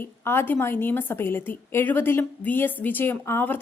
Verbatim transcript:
ആദ്യമായി നിയമസഭയിലെത്തി. എഴുപതിലും V S വിജയം ആവർത്തി